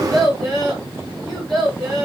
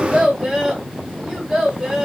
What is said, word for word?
Go, girl. You go, girl.